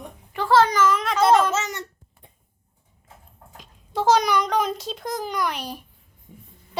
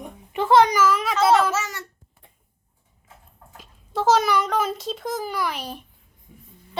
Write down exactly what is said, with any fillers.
ทุกคนน้องอาจจะโดนทุกคนน้องโดนขี้ผึ้งหน่อยแต่